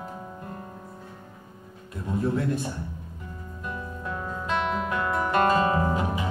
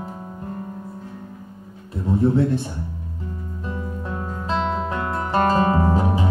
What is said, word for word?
Te voglio bene, sai.